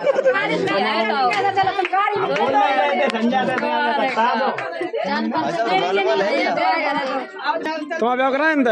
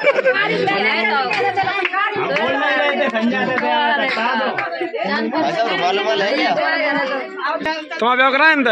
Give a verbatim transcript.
तुम्हारा